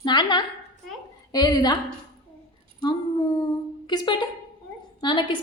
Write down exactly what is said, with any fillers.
నాన్న ఏదిదా అమ్మో కిస్ పెట్టు నాన్న కిస్